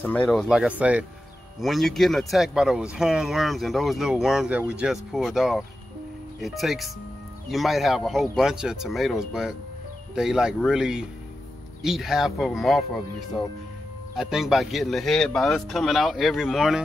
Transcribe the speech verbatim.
Tomatoes, like I say, when you're getting attacked by those hornworms and those little worms that we just pulled off, it takes, you might have a whole bunch of tomatoes, but they like really eat half of them off of you. So I think by getting ahead, by us coming out every morning